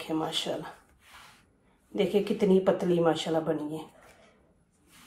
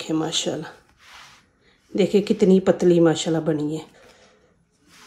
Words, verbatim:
देखिए माशाल्लाह, देखिए कितनी पतली माशाल्लाह बनी है।